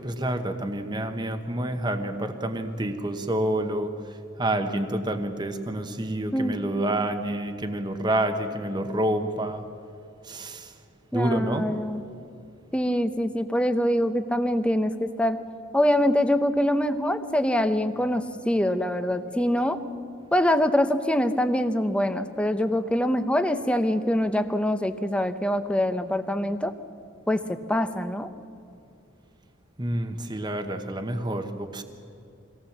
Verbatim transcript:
Pues la verdad también me da miedo como dejar mi apartamentico solo a alguien totalmente desconocido, que me lo dañe, que me lo raye, que me lo rompa. Duro, ¿no? Claro. Sí, sí, sí, por eso digo que también tienes que estar. Obviamente yo creo que lo mejor sería alguien conocido, la verdad. Si no, pues las otras opciones también son buenas, pero yo creo que lo mejor es si alguien que uno ya conoce y que sabe que va a cuidar el apartamento, pues se pasa, ¿no? Mm, sí, la verdad, esa es la mejor opción.